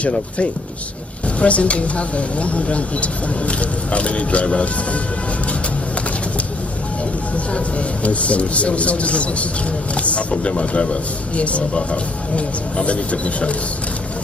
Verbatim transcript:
of things. Presently we have uh, one hundred eighty-five. How many drivers? Uh, we have uh, seventy drivers. Half of them are drivers? Yes, sir. About half? Yes, sir. How many technicians?